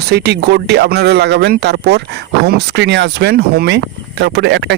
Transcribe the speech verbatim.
সেইটি কোডটি আপনারা লাগাবেন। তারপর হোম স্ক্রিনে আসবেন, হোমে, তারপরে একটা